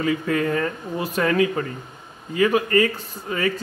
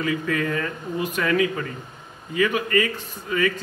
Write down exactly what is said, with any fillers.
पे है वो सहनी पड़ी। ये तो एक एक